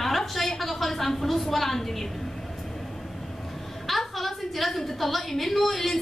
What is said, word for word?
معرفش اي حاجه خالص عن فلوس ولا عن دنيته. قال خلاص انت لازم تطلقي منه.